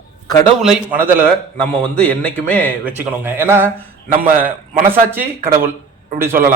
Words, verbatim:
கடவுளை மனதில் நம்ம வந்து என்றைக்குமே வச்சுக்கணுங்க. ஏன்னா நம்ம மனசாட்சி கடவுள் அப்படி சொல்லலாம்.